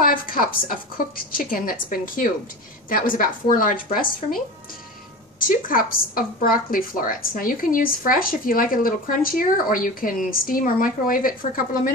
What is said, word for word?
five cups of cooked chicken that's been cubed. That was about four large breasts for me. Two cups of broccoli florets. Now you can use fresh if you like it a little crunchier, or you can steam or microwave it for a couple of minutes.